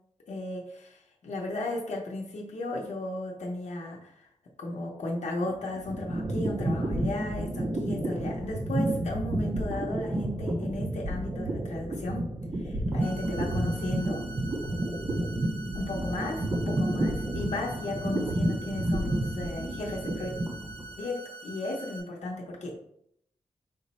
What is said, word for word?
Eh, la verdad es que al principio yo tenía como cuentagotas, un trabajo aquí, un trabajo allá, esto aquí, esto allá. Después, en un momento dado, la gente en este ámbito de la traducción, la gente te va conociendo un poco más, un poco más, y vas ya conociendo quiénes son los eh, jefes de proyecto. Y eso es lo importante porque